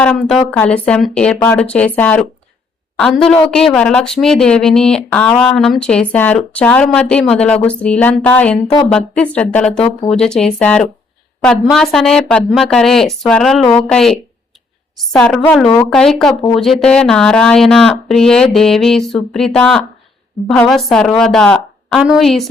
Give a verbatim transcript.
బంగారంతో కలశం ఏర్పాటు చేశారు. అందులోకి వరలక్ష్మీదేవిని ఆవాహనం చేశారు. చారుమతి మొదలగు స్త్రీలంతా ఎంతో భక్తి శ్రద్ధలతో పూజ చేశారు. పద్మాసనే పద్మకరే స్వర్లోకై సర్వలోకైక పూజితే నారాయణ ప్రియే దేవి సుప్రీత భవ సర్వదా అను ఈ